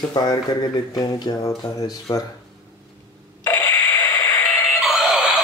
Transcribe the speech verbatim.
Fire करके देखते हैं क्या होता है इस पर।